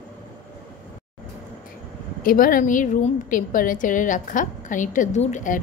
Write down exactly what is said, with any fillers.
এবার আমি রুম টেম্পারেচারে রাখা খানিকটা দুধ অ্যাড